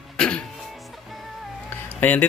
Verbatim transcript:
Ayan, dito